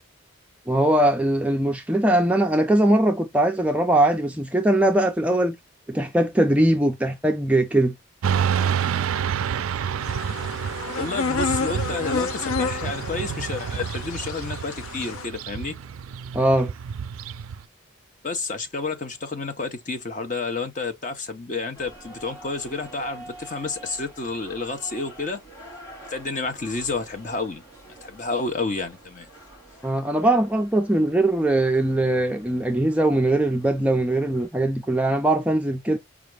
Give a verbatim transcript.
ما هو ال- المشكلتها ان انا انا كذا مره كنت عايز اجربها عادي، بس مشكلتها انها بقى في الاول بتحتاج تدريب وبتحتاج كده. والله بص، لو انت لو انت سباح يعني كويس، مش ه- التدريب مش هياخد منك وقت كتير وكده، فاهمني؟ اه. بس عشان كده بقول لك مش هتاخد منك وقت كتير في الحوار ده. لو انت بتعرف سب... يعني انت بت- بتعوم كويس وكده، هتعرف بتفهم بس اساسيات الغطس ايه وكده. هتلاقي الدنيا معاك لذيذه وهتحبها قوي. هتحبها قوي قوي يعني كمان. آه، انا بعرف اغطس من غير آه، ال- الاجهزه ومن غير البدله ومن غير الحاجات دي كلها، انا بعرف انزل كده